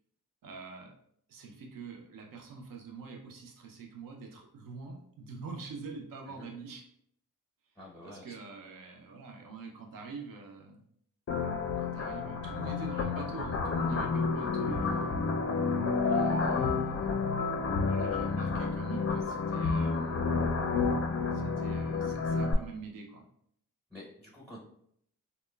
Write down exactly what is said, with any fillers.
Heu, c'est le fait que la personne en face de moi est aussi stressée que moi d'être loin de loin de chez elle et de pas avoir Mmh mh. d'amis. Ah bah, Parce ouais, que, c heu, voilà, on est quand tu arrives, heu, quand tu arrives tout le monde était dans le même bateau, hein, tout le monde avait plus de potes, heu et heu, voilà, j'ai remarqué quand même que c'était, hem, c'était, heu, ça ça a quand même aidé, quoi. Mais du coup, quand